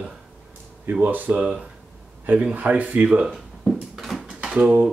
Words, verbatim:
He was uh, having high fever, so